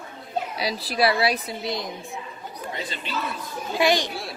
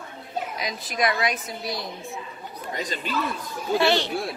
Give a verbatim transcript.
And she got rice and beans. Rice and beans? Hey,